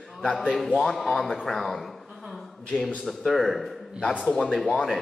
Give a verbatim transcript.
that they want on the crown, uh-huh. James the Third. That's the one they wanted.